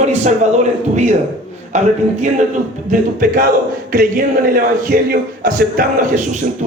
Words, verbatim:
y Salvador en tu vida, arrepintiendo de tus tu pecados, creyendo en el Evangelio, aceptando a Jesús en tu vida.